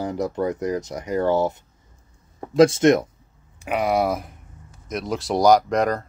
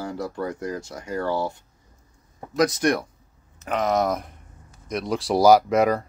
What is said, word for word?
lined up right there. It's a hair off. But still, uh, it looks a lot better.